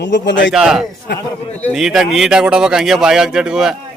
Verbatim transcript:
ಮುಂದಕ್ಕೆ ಬಂದ ನೀಟಾಗಿ ನೀಟಾಗಿ ಕೊಡಬೇಕು, ಹಂಗೆ ಬಾಯಿ ಆಗ್ತಿಟ್ಕುವ